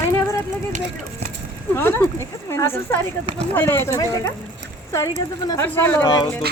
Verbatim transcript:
महिन्याभरात लगेच भेटलो. असं सारिकाचं पण झालं होतं माहितीये का? सारिकाचं पण असं झालं.